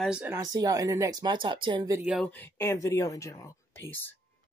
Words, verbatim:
guys, and I'll see y'all in the next My Top ten video and video in general. Peace.